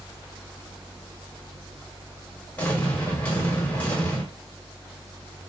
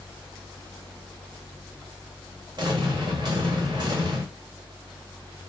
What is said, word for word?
(no speech)